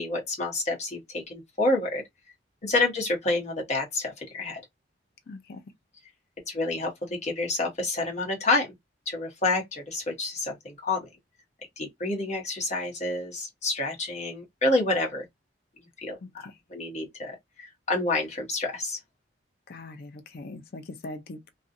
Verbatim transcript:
see what small steps you've taken forward instead of just replaying all the bad stuff in your head. Okay. It's really helpful to give yourself a set amount of time to reflect or to switch to something calming, like deep breathing exercises, stretching, really whatever you feel uh, Okay. when you need to unwind from stress. Got it. Okay. So like you said, deep